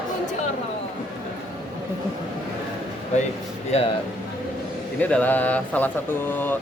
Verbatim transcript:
Baik, ya ini adalah salah satu